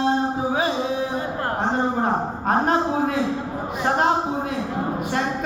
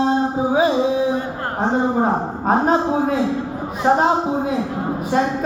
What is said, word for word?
అందరూ కూడా అన్నపూర్ణి సదాపూర్ణి శంకర్